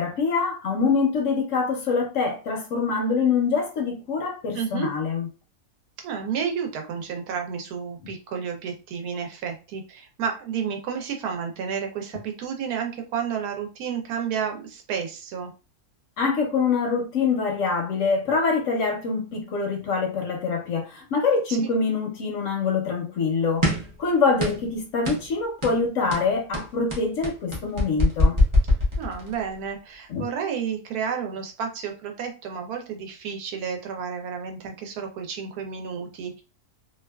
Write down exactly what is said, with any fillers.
terapia a un momento dedicato solo a te, trasformandolo in un gesto di cura Mh-mh. personale. Ah, mi aiuta a concentrarmi su piccoli obiettivi, in effetti. Ma dimmi, come si fa a mantenere questa abitudine anche quando la routine cambia spesso? Anche con una routine variabile, prova a ritagliarti un piccolo rituale per la terapia, magari cinque Sì. minuti in un angolo tranquillo. Coinvolgere chi ti sta vicino può aiutare a proteggere questo momento. Ah, bene. Vorrei creare uno spazio protetto, ma a volte è difficile trovare veramente anche solo quei cinque minuti.